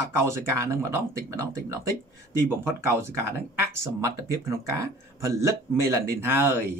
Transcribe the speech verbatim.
cao sự ca nâng mà đón tịnh mà đón tịnh mà đón tích thì bổng phát cao sự ca nâng ác sầm mặt tập hiệp trong cá phần lứt melanin hơi